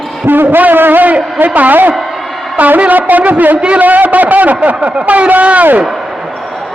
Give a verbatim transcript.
ผิวค่อยเลยให้ให้เต๋าเต๋านี่รับบอลก็เสียงจี้เลยบาต้นไม่ได้